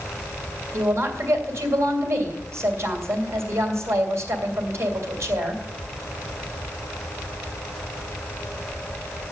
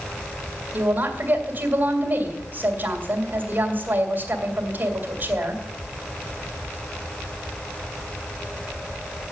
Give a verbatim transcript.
"You will not forget that you belong to me," said Johnson, as the young slave was stepping from the table to a chair.